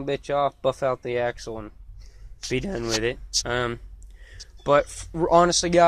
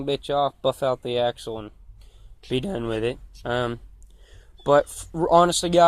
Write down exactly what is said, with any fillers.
bitch off, buff out the axle, and be done with it. Um, but honestly, guys.